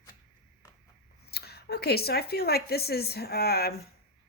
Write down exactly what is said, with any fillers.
Okay, so I feel like this is um,